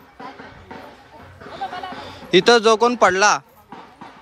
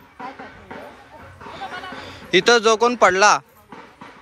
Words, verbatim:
इथं जो कोण पडला